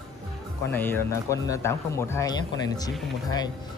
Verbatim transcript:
Con này là con tám không một hai nhé, con này là chín không một hai.